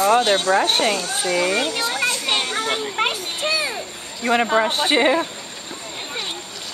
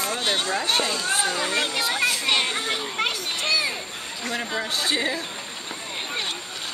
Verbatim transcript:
Oh, they're brushing, see? You want to brush too?